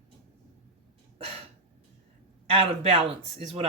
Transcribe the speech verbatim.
out of balance is what